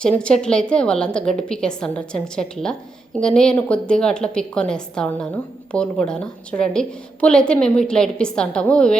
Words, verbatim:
శనగ చెట్లు అయితే వాళ్ళంతా గడ్డి పీకేస్తుంటారు శనగ చెట్ల. ఇంకా నేను కొద్దిగా అట్లా పిక్కొని వేస్తూ ఉన్నాను పూలు కూడా. చూడండి పూలు అయితే మేము ఇట్లా ఇడిపిస్తూ ఉంటాము.